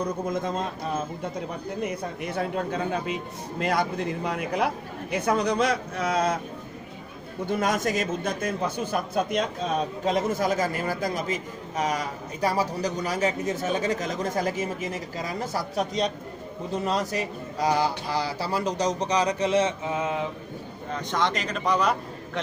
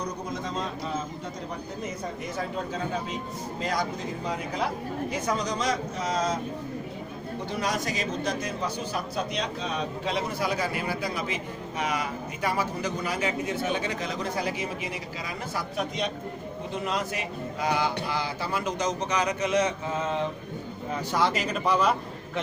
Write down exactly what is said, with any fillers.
රෝගවල තමයි බුද්ධත්වයටපත් කරන්නේ. ඒ ඒ සමිතිවන් කරන්න අපි මේ ආකෘතිය නිර්මාණය කළා. ඒ සමගම බුදුන් වහන්සේගේ බුද්ධත්වයෙන් පසු සත් සතියක් කළගුණ සලකන්න. එහෙම නැත්නම් අපි ඊටමත් හොඳ ගුණාංගයක් විදිහට සලකන කළගුණ සැලකීම කියන එක කරන්න සත් සතියක් බුදුන් වහන්සේ තමන්ට උදව් උපකාර කළ ශාකයකට පවා